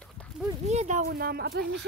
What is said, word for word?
Bu niye davunam? Aber ich